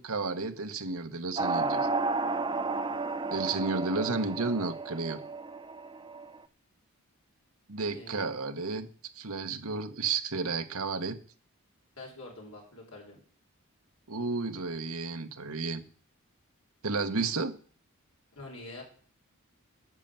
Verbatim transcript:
Cabaret, El Señor de los Anillos. Del Señor de los Anillos no creo. De Cabaret, Flash Gordon. Uy, ¿será de Cabaret? Flash Gordon, va a colocar yo. Uy, re bien, re bien. ¿Te la has visto? No, ni idea.